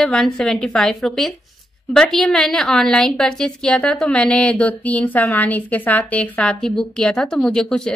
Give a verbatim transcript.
One seventy five rupees. But ये मैंने online purchase किया था, तो मैंने दो तीन सामान इसके साथ एक साथ ही बुक किया था, तो मुझे कुछ